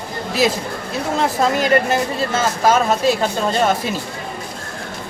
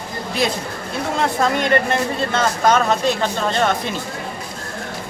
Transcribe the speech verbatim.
দিয়েছিল, কিন্তু ওনার স্বামী এটা ডিনাই করেছে যে না, তার হাতে একাত্তর হাজার আসেনি।